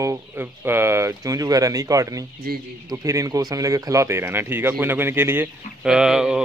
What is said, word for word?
चूंज वगैरह नहीं काटनी जी जी, तो फिर इनको समझ लगे खिलाते रहना, ठीक है, कोई ना कोई के लिए